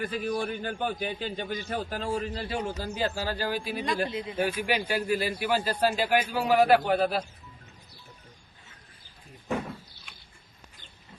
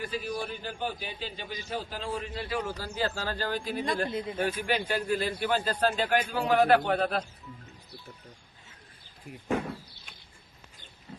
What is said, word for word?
सगळी ओरिजिनल पावते आहे त्यांच्यापाशी ठेवताना ओरिजिनल ठेवलं होतं आणि देताना ज्यावेळी तिने दिलं त्यावेळी बँटॅक दिले आणि ती म्हणतात संध्याकाळीच मग मला दाखवायचं आता